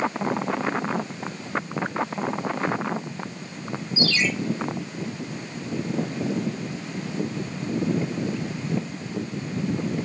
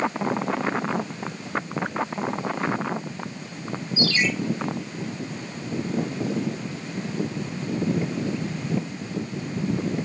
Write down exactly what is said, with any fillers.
(no speech)